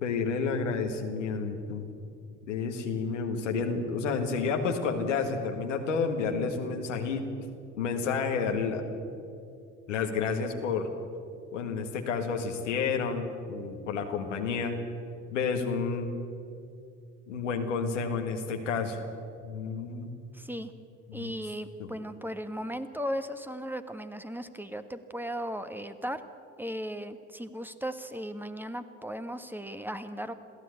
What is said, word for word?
pedirle el agradecimiento. Eh, sí, me gustaría, o sea, enseguida, pues cuando ya se termina todo, enviarles un mensajito, un mensaje, darle la- las gracias por, bueno, en este caso asistieron, por la compañía. Ves un, un buen consejo en este caso. Mm, Sí, y bueno, por el momento esas son las recomendaciones que yo te puedo eh, dar. Eh, si gustas, eh, mañana podemos eh, agendar